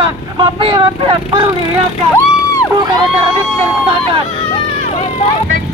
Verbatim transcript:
Papiran pihak perlihatkan bukan ada diceritakan.